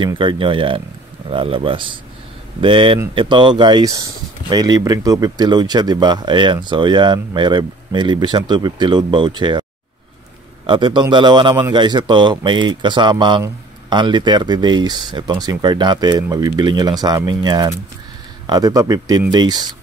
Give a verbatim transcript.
SIM card nyo, yan, lalabas. Then ito guys, may libreng two fifty load siya, diba? Ayan, so yan, may, may libre siyang two fifty load voucher. At itong dalawa naman guys, ito may kasamang only thirty days. Itong SIM card natin, mabibili nyo lang sa amin yan. At ito fifteen days.